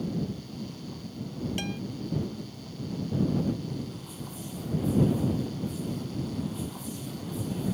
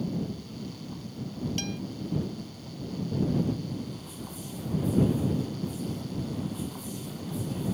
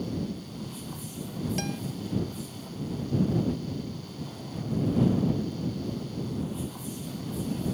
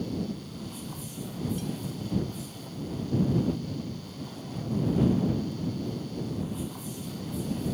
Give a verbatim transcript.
(no speech)